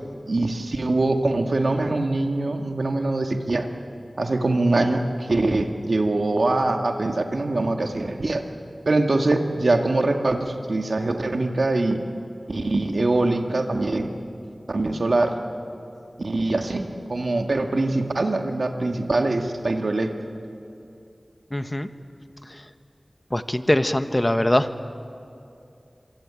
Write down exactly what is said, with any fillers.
Y sí hubo como un fenómeno, un niño, un fenómeno de sequía hace como un año que llevó a, a pensar que nos íbamos a quedar sin energía. Pero entonces ya como respaldo se utiliza geotérmica y, y eólica también, también solar y así, como, pero principal, la verdad principal es la hidroeléctrica. Ujú. Pues qué interesante, la verdad.